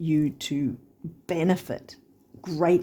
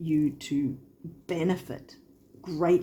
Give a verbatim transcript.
you to benefit greatly